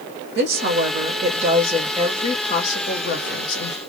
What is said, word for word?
This, however, it does in every possible reference,